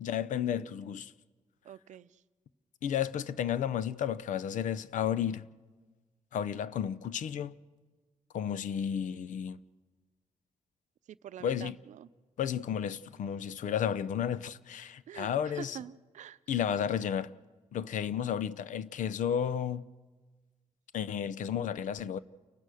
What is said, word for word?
Ya depende de tus gustos. Ok. Y ya después que tengas la masita, lo que vas a hacer es abrir, abrirla con un cuchillo, como si, Sí, por la pues mitad, sí, ¿no? pues sí, como, les, como si estuvieras abriendo una arepa. La abres y la vas a rellenar. Lo que vimos ahorita, el queso, eh, el queso mozzarella se lo